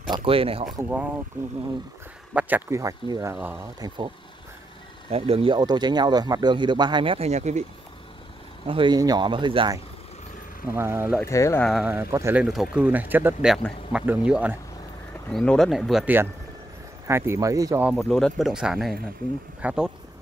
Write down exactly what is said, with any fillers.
Ở quê này họ không có bắt chặt quy hoạch như là ở thành phố. Đấy, đường nhựa ô tô tránh nhau rồi, mặt đường thì được ba mươi hai mét thôi nha quý vị. Nó hơi nhỏ và hơi dài. Mà lợi thế là có thể lên được thổ cư này, chất đất đẹp này, mặt đường nhựa này. Lô đất này vừa tiền, hai tỷ mấy cho một lô đất bất động sản này là cũng khá tốt.